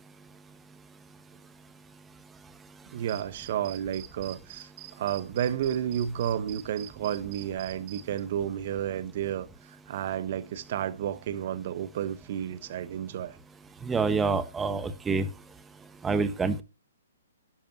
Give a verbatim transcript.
Yeah, sure. Like, uh, uh, when will you come? You can call me and we can roam here and there and like start walking on the open fields and enjoy. Yeah, yeah. Uh, okay. I will continue.